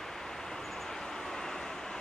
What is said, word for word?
(no speech)